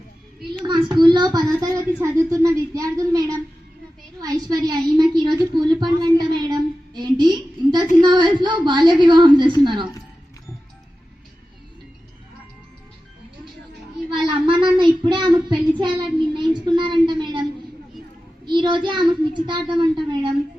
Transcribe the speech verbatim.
వీళ్ళు మా స్కూల్లో పదో తరగతి చదువుతున్న విద్యార్థులు మేడం. నా పేరు ఐశ్వర్య. ఈమెకి ఈరోజు పూలు పండ్లు అంట మేడం. ఏంటి ఇంత చిన్న వయసులో బాల్య వివాహం చేస్తున్నారు? వాళ్ళ అమ్మ నాన్న ఇప్పుడే ఆమెకు పెళ్లి చేయాలని నిర్ణయించుకున్నారంట మేడం. ఈ రోజే ఆమెకు నిశ్చితార్థం అంట మేడం.